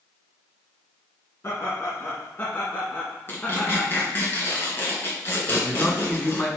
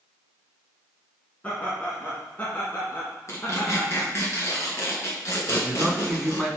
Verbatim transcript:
I did not give you my